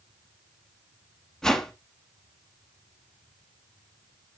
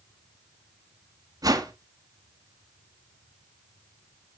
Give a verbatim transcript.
(no speech)